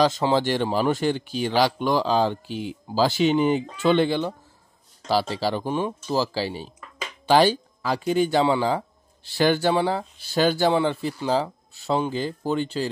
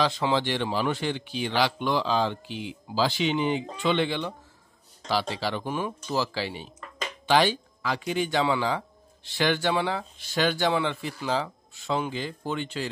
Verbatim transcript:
সমাজের মানুষের কি রাখলো আর কি বাসিয়ে নিয়ে চলে গেল তাতে কারো কোনো তোয়াক্কাই নেই। তাই আখিরি জামানা শেষ জামানা শেষ জামানার ফিতনা সঙ্গে পরিচয়